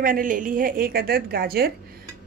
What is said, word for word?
मैंने ले ली है एक अदद गाजर